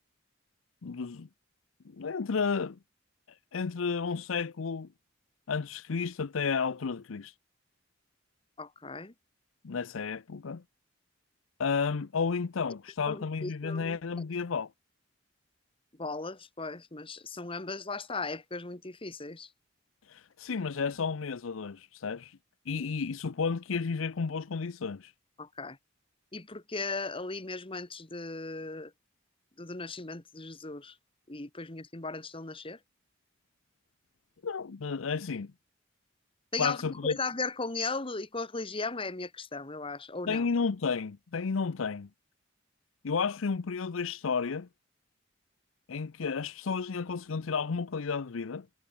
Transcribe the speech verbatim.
dos- entre, entre um século antes de Cristo até à altura de Cristo, Ok. nessa época. Ahm, ou então gostava também de viver na era medieval. Bolas, pois, mas são ambas, lá está, épocas muito difíceis. Sim, mas é só um mês ou dois, percebes? E, e, e supondo que ias viver com boas condições. Ok. E porque ali mesmo antes de, do, do nascimento de Jesus e depois vinhas-te embora antes dele nascer? Não, é assim, Tem claro que se eu alguma coisa a pudesse. ver com ele e com a religião? É a minha questão, eu acho. Ou não? Tem e não tem, tem e não tem. Eu acho que foi um período da história em que as pessoas ainda conseguiam ter alguma qualidade de vida,